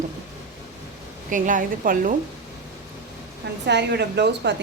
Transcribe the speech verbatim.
ஓகேங்களா. இது பல்லு. அந்த சாரியோட ப்ளவுஸ் பார்த்தீங்கன்னா